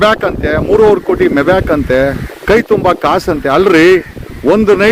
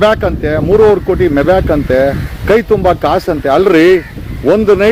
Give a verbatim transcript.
ಮೆಬ್ಯಾಕ್ ಅಂತೆ, ಮೂರುವರೆ ಕೋಟಿ ಮೆಬ್ಯಾಕ್ ಅಂತೆ, ಕೈ ತುಂಬಾ ಕಾಸಂತೆ. ಅಲ್ರಿ ಒಂದು ನೈಟ್